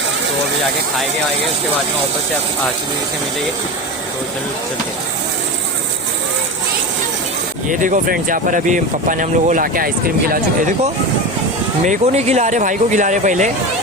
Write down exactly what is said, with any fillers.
तो अभी जाके खाएंगे आएंगे, उसके बाद में वापस से आरसीबी से मिलेंगे। तो चल चलते। ये देखो फ्रेंड्स, यहाँ पर अभी पापा ने हम लोगों को ला के आइसक्रीम खिला चुके हैं। देखो मेरे को नहीं खिला रहे, भाई को खिला रहे पहले।